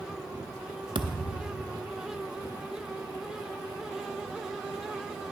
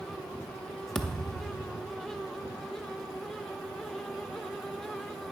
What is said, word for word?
(no speech)